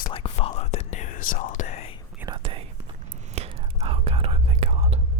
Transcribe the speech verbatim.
like follow the news all day. You know, they, oh god, what are they called?